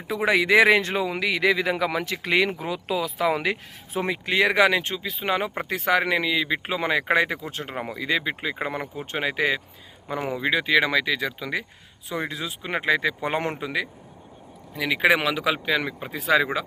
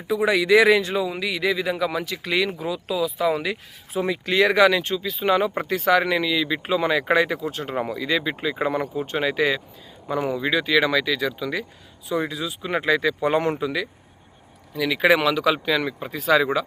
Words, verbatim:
చెట్టు కూడా ఇదే రేంజ్లో ఉంది, ఇదే విధంగా మంచి క్లీన్ గ్రోత్తో వస్తూ ఉంది. సో మీకు క్లియర్గా నేను చూపిస్తున్నాను. ప్రతిసారి నేను ఈ బిట్లో మనం ఎక్కడైతే కూర్చుంటున్నామో ఇదే బిట్లో ఇక్కడ మనం కూర్చొని అయితే మనము వీడియో తీయడం అయితే జరుగుతుంది. సో ఇటు చూసుకున్నట్లయితే పొలం ఉంటుంది, నేను ఇక్కడే మందు కలిపినాను మీకు ప్రతిసారి కూడా.